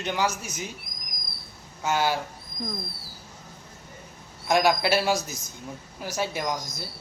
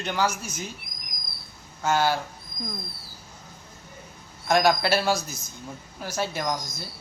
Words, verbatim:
দুটো মাছ দিছি আর আর একটা পেটের মাছ দিছি মানে চারটা মাছ হয়েছে